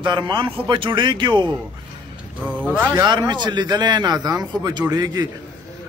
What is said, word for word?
درمان خو به جوړیږي او هوښیار مې چې لیدلی نادان خو به جوړیږي